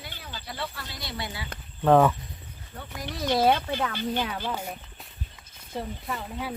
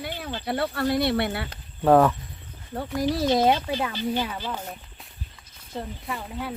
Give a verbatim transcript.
นี่ยังว่ากระลกเอาในนี่มันนะบ่ลกในนี่แล้วไปดำเนี่ยว่าเลยส่วนเข่านะฮะ